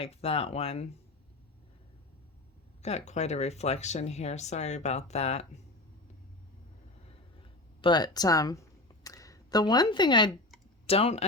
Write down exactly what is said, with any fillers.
like that one. Got quite a reflection here. Sorry about that. But um, the one thing I don't